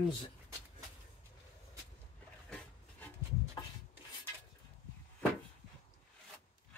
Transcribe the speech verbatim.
(no speech)